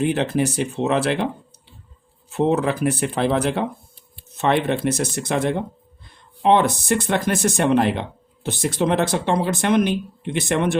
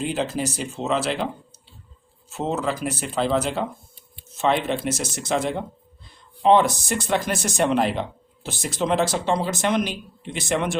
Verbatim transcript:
Three रखने से four आ जाएगा, फोर रखने से फाइव आ जाएगा, फाइव रखने से सिक्स आ जाएगा और सिक्स रखने से सेवन आएगा। तो सिक्स तो मैं रख सकता हूँ मगर सेवन नहीं, क्योंकि सेवन जो